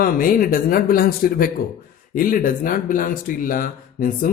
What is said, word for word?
Main does not belongs to ಇರಬೇಕು. ಇಲ್ಲಿ does not belongs to ಇಲ್ಲ, ನೀನು ಸುಮ್ಮನೆ